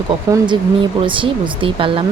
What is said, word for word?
কখন যে ঘুমিয়ে পড়েছি বুঝতেই পারলাম না।